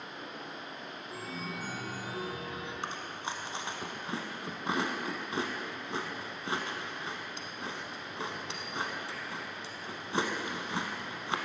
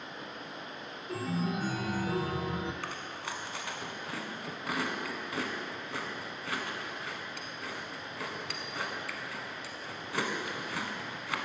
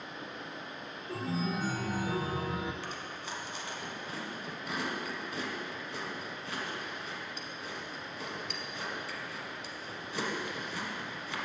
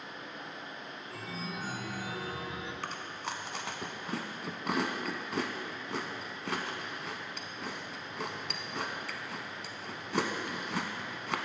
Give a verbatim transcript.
(no speech)